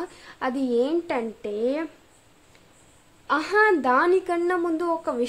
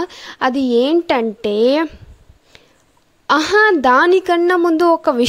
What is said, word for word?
అది ఏంటంటే ఆహా దానికన్నా ముందు ఒక